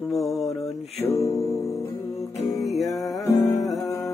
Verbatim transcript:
মরণ শুকিয়া